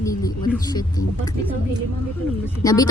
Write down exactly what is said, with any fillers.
Lili, what you think? Nabitaw